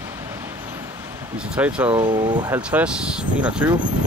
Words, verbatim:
I C tre tog halvtreds enogtyve.